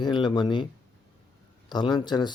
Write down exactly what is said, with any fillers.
ఏళ్ళమని తలంచని